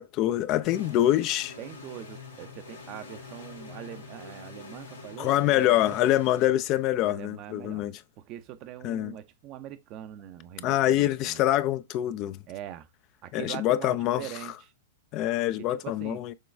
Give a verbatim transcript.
quatorze. Ah, tem dois. Tem dois. Você tem a versão ale, é, alemã que eu falei, Qual é e a melhor? Alemão deve ser melhor, né? alemã é melhor. Provavelmente. Porque esse outro é um, é tipo um americano, né? Um remake Aí eles americano. estragam tudo. É, aquele Eles lá tem botam a voz mão. diferente. É, eles Porque, tipo botam a mão assim, e.